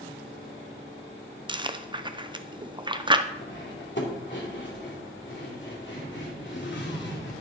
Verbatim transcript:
(no speech)